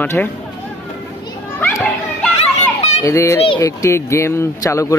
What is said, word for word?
মাঠে এদের একটি গেম চালু করে